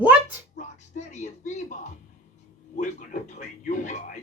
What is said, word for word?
What? Rocksteady and Bebop. We're gonna train you guys